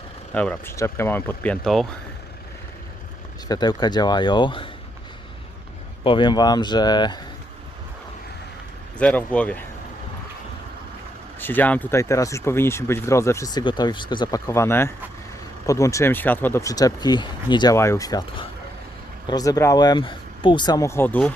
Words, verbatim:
Dobra, przyczepkę mamy podpiętą. Światełka działają. Powiem wam, że zero w głowie. Siedziałem tutaj teraz, już powinniśmy być w drodze, wszyscy gotowi, wszystko zapakowane. Podłączyłem światła do przyczepki, nie działają światła. Rozebrałem pół samochodu.